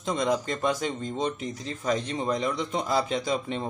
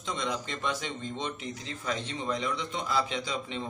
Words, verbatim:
दोस्तों अगर आपके पास एक Vivo T three five G mobile है और दोस्तों आप चाहते हो अपने